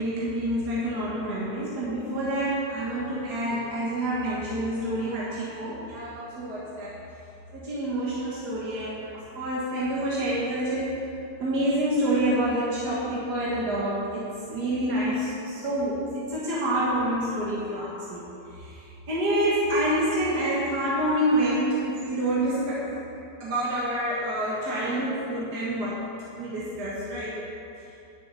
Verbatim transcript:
little beans like a lot of memories. But before that, I want to add, as I have mentioned, the story Hachiko. I have also watched that. Such an emotional story, and of course, thank you for sharing such an amazing story about that shopkeeper and a dog. It's really nice. So it's such a heartwarming story, if you ask me. Anyways, I understand as heartwarming meant if we don't discuss about our uh, childhood food, then what we discussed, right?